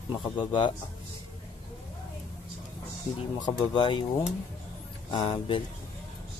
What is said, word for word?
makababa, hindi makababa yung uh, belt.